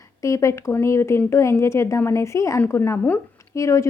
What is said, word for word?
Tea పెట్టుకొని ఇవి తింటూ ఎంజాయ్ చేద్దామనేసి అనుకున్నాము. ఈరోజు